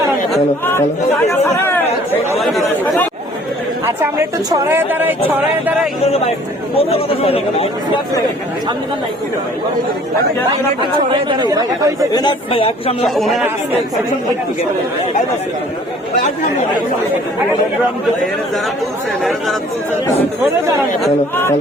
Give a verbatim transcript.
আচ্ছা আমরা একটু ছড়ায় দাঁড়াই ছড়ায় দাঁড়াই ছড়ায় দাঁড়াই